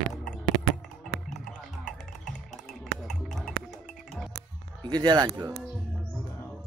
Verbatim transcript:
Iki jalan, Jo.